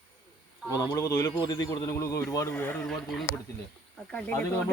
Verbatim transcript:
അപ്പോൾ നമ്മൾ തൊഴിലുറപ്പ് പദ്ധതി കൊടുത്തതിനെ ഒരുപാട് വേറെ ഒരുപാട് തൊഴിൽപ്പെടുത്തില്ലേ?